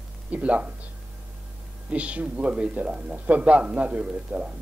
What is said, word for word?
ibland bli sur över ett eller annat, förbannad över ett eller annat.